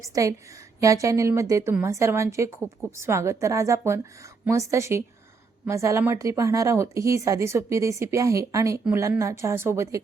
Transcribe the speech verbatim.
Style या चॅनेलमध्ये तुम्हा सर्वांचे खूप खूप स्वागत। तर आज आपण मस्त अशी मसाला मटरी पाहणार आहोत। ही साधी सोपी रेसिपी आहे आणि मुलांना चहा सोबत एक